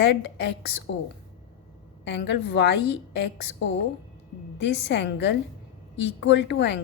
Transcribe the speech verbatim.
Z X O, angle Y X O, this angle equal to angle